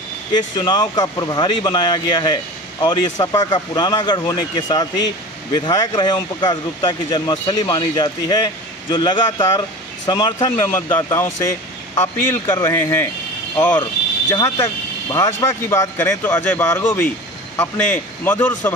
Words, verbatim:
इस चुनाव का प्रभारी बनाया गया है और ये सपा का पुराना गढ़ होने के साथ ही विधायक रहे ओम प्रकाश गुप्ता की जन्मस्थली मानी जाती है, जो लगातार समर्थन में मतदाताओं से अपील कर रहे हैं। और जहां तक भाजपा की बात करें तो अजय भार्गव भी अपने मधुर